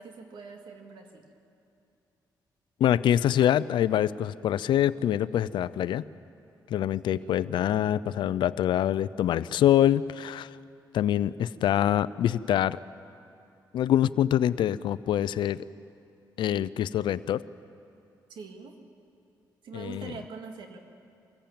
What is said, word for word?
sí se puede hacer en Brasil? Bueno, aquí en esta ciudad hay varias cosas por hacer. Primero, pues está la playa. Claramente ahí puedes nadar, pasar un rato agradable, tomar el sol. También está visitar algunos puntos de interés, como puede ser el Cristo Redentor. Sí, sí me gustaría Eh, conocerlo.